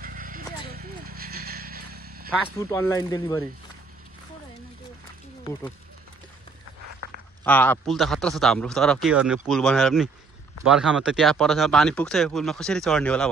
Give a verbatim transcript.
fast food online delivery photo आ पुल त खतरा छ त हाम्रो तर के गर्ने पुल बनाएर पनि बर्खामा त त्यहाँ परसम्म पानी पुग्छ यो पुलमा कसरी चढ्ने होला